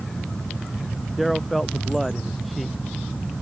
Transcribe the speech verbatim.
Darrell felt the blood in his cheeks.